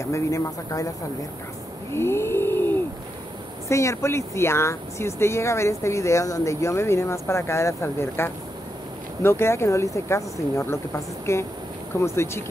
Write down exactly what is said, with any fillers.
Ya me vine más acá de las albercas. Señor policía, si usted llega a ver este video donde yo me vine más para acá de las albercas, no crea que no le hice caso, señor. Lo que pasa es que, como estoy chiquita,